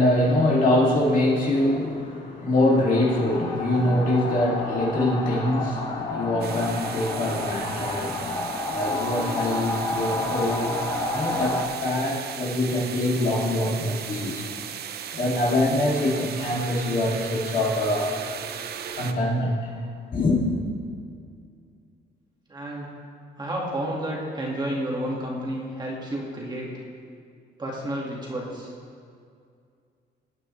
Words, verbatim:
Uh, you know, it also makes you more grateful. You notice that little things you often take for granted, like your health, your food, you know, but fact that you can take long walks and peace. That awareness it enhances your sense of uh, contentment. And I have found that enjoying your own company helps you create personal rituals.